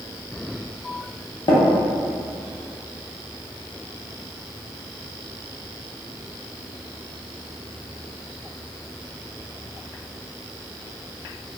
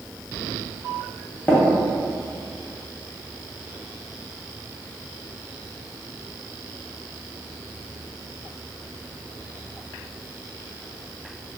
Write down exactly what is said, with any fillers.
(no speech)